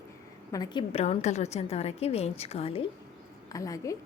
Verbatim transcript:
మనకి brown colour వచ్చేంత వరకు వేయించుకోవాలి. అలాగే